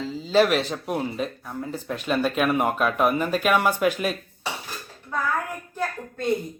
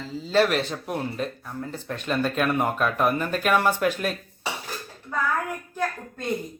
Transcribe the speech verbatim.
നല്ല വിശപ്പും ഉണ്ട്. അമ്മന്റെ സ്പെഷ്യൽ എന്തൊക്കെയാണെന്ന് നോക്കാം കേട്ടോ. ഇന്ന് എന്തൊക്കെയാണ് അമ്മ സ്പെഷ്യൽ? വാഴയ്ക്ക ഉപ്പേരി.